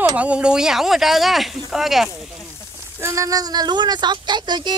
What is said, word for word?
Mọi quần đùi với ổng rồi trơn á. Coi kìa. Nó, nó, nó, lúa nó xót chết cơ chứ.